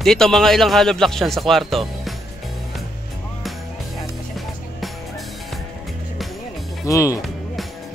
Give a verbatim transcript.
Dito, mga ilang hollow blocks yan sa kwarto? Hmm.